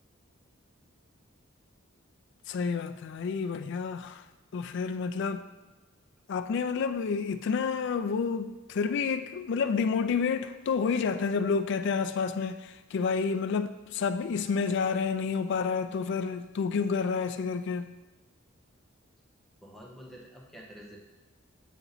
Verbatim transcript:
सही बात है भाई, बढ़िया। तो फिर मतलब आपने मतलब इतना वो, फिर भी एक मतलब डिमोटिवेट तो हो ही जाते हैं जब लोग कहते हैं आसपास में कि भाई मतलब सब इसमें जा रहे हैं, नहीं हो पा रहा है, तो फिर तू क्यों कर रहा है ऐसे करके। बहुत बोलते थे, अब क्या करे जिद।